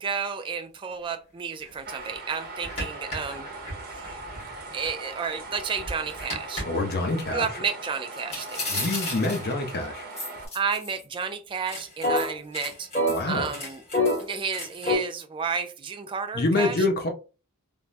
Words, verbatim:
go and pull up music from somebody. I'm thinking, um, it, or let's say Johnny Cash. Or Johnny Cash. Well, I've met Johnny Cash. You've met Johnny Cash. I met Johnny Cash, and I met wow. um, his his wife, June Carter. You Cash. met June Carter?